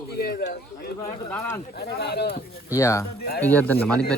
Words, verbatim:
ইয়া ইয়া দেন না মানিক ভাই